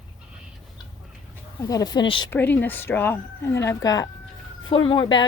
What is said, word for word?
I gotta finish spreading this straw, and then I've got four more bags